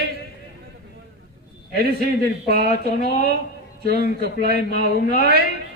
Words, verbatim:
Edison din pa tono chung kaplay maungay